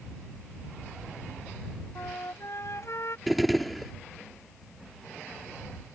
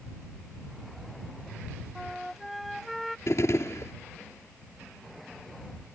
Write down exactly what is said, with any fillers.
(no speech)